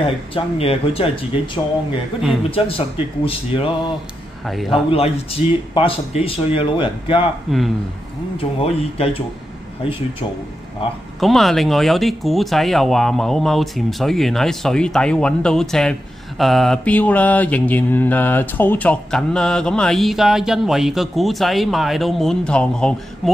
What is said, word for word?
係真嘅，佢真係自己裝嘅，嗰啲咪真實嘅故事咯。係啊，劉勵志八十幾歲嘅老人家，嗯，咁仲可以繼續喺處做啊。咁啊，另外有啲古仔又話某某潛水員喺水底揾到隻誒錶啦，仍然誒操作緊啦。咁啊，依家因為個古仔賣到滿堂紅。